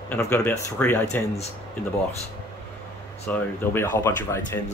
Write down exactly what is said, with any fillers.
and I've got about three A tens in the box. So there'll be a whole bunch of A tens